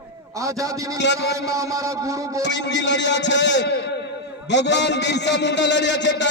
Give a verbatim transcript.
આઝાદીની લડાઈમાં અમારા ગુરુ ગોવિંદજી લડ્યા છે, ભગવાન બિરસા મુંડા લડ્યા છે.